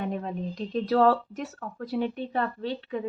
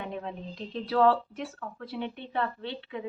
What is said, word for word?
आने वाली है, ठीक है। जो जिस अपॉर्चुनिटी का आप वेट कर रहे